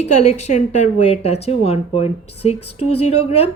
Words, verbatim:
কালেকশনটার wait আছে one point six two zero gram.